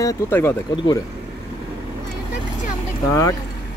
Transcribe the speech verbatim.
Tutaj Władek, od góry. Tak chciałam. Tak.